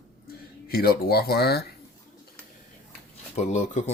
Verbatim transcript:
Heat up the waffle iron. Put a little cooking